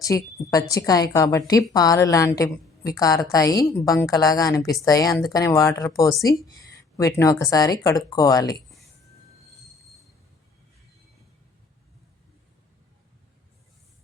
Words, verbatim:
పచ్చి పచ్చికాయ కాబట్టి పాలు లాంటివి కారుతాయి, బంకలాగా అనిపిస్తాయి. అందుకని వాటర్ పోసి వీటిని ఒకసారి కడుక్కోవాలి.